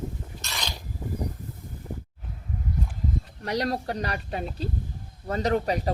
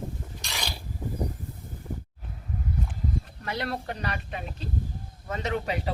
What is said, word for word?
మల్లె మొక్కను నాటడానికి వంద రూపాయలు